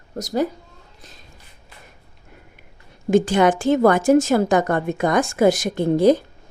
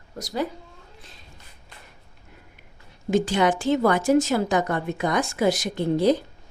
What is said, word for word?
उसमें विद्यार्थी वाचन क्षमता का विकास कर सकेंगे।